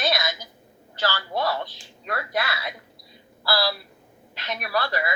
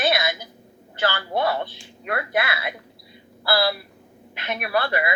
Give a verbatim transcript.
man, John Walsh, your dad, um, and your mother